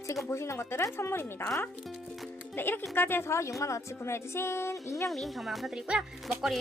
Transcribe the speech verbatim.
지금 보시는 것들은 선물입니다. 네, 이렇게까지 해서 육만 원어치 구매해주신 익명님 정말 감사드리고요. 먹거리